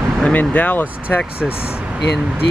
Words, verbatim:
I'm in Dallas, Texas, in